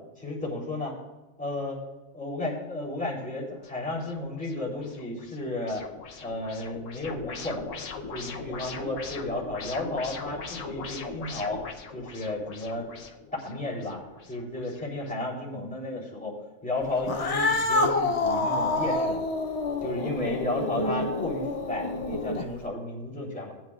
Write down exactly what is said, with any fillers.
其实怎么说呢？呃呃，我感呃我感觉在海上生成这个东西是呃没有什么错的。就是你比方说吃鹩草，鹩草它既可以对清朝就是整个打灭是吧？就是这个签订海上之盟的那个时候，辽朝其实已经是处于一种劣势了，就是因为辽朝它过于腐败，因为它这种少数民族政权嘛。